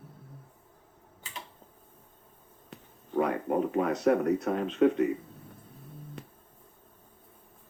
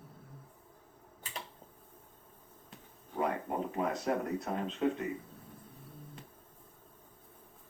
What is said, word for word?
Right, multiply seventy times fifty.